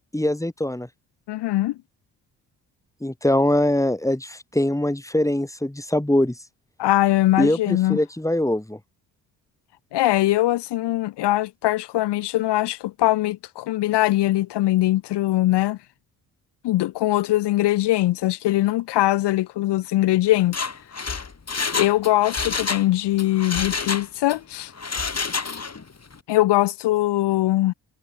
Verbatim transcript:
e azeitona. Uhum. Então é, é, tem uma diferença de sabores. Ah, eu Eu imagino. prefiro a que vai ovo. É, eu assim, eu acho- particularmente eu não acho que o palmito combinaria ali também dentro, né, do- com outros ingredientes. Acho que ele não casa ali com os outros ingredientes. Eu gosto também de, de pizza. Eu gosto